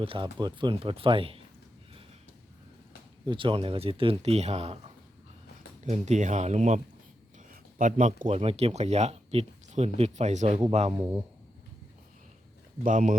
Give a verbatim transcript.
ถ้าเปิดฟืนเปิดไฟคือช่วงนี้ก็สิตื่นตีห้าตื่นตีห้าลงมาปัดมากวดมาเก็บขยะปิดฟืนปิดไฟซอยคู่บาหมูบาหมู